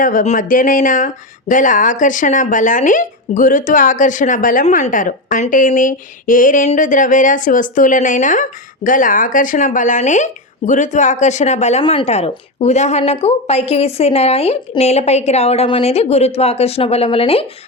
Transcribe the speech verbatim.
మధ్యనైనా గల ఆకర్షణ బలాన్ని గురుత్వ ఆకర్షణ బలం అంటారు. అంటే ఏంది? ఏ రెండు ద్రవ్యరాశి వస్తువులనైనా గల ఆకర్షణ బలాన్ని గురుత్వ ఆకర్షణ బలం అంటారు. ఉదాహరణకు పైకి విసిరిన రాయి నేలపైకి రావడం అనేది గురుత్వాకర్షణ బలం వలనే